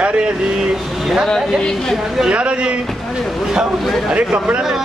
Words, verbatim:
अरे जी यार जी यार जी अरे कपड़ा